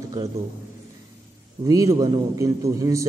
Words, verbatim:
कर दो। वीर बनो किंतु हिंसा